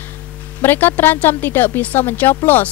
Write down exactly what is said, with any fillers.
Mereka terancam tidak bisa mencoblos